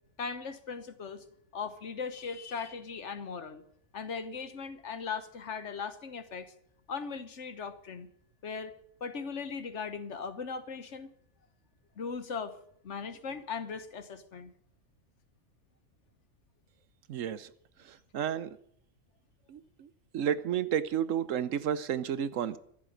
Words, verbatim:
timeless principles of leadership, strategy, and moral. And the engagement and last had a lasting effects on military doctrine, where particularly regarding the urban operation, rules of management, and risk assessment. Yes. And let me take you to twenty-first century con-